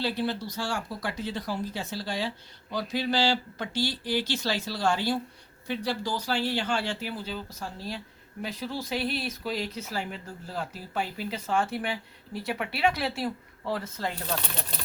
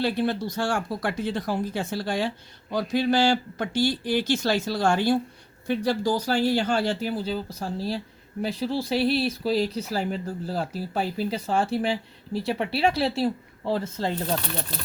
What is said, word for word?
लेकिन मैं दूसरा आपको कट ये दिखाऊंगी कैसे लगाया है। और फिर मैं पट्टी एक ही सिलाई से लगा रही हूँ। फिर जब दो सिलाइयाँ यहाँ आ जाती हैं मुझे वो पसंद नहीं है, मैं शुरू से ही इसको एक ही सिलाई में लगाती हूँ। पाइपिंग के साथ ही मैं नीचे पट्टी रख लेती हूँ और सिलाई लगाती जाती हूँ।